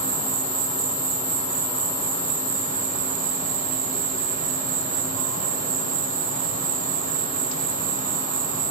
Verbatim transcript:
(no speech)